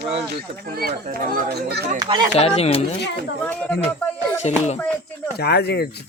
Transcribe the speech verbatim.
charging ఉందా సెల్లో charging